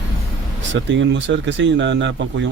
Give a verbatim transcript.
Sa tingin mo sir, kasi hinahanapan ko yung